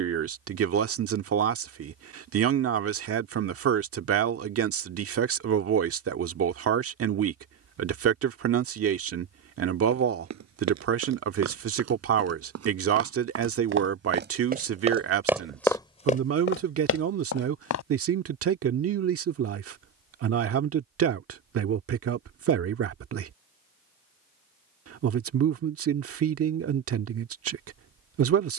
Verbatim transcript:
superiors to give lessons in philosophy, the young novice had from the first to battle against the defects of a voice that was both harsh and weak, a defective pronunciation, and above all, the depression of his physical powers, exhausted as they were by too severe abstinence. From the moment of getting on the snow, they seemed to take a new lease of life, and I haven't a doubt they will pick up very rapidly. Of its movements in feeding and tending its chick, as well as